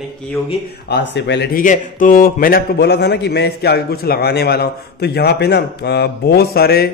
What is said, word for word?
की होगी आज से पहले, ठीक है। तो मैंने आपको बोला था ना कि मैं इसके आगे कुछ लगाने वाला हूँ, तो यहाँ पे ना बहुत सारे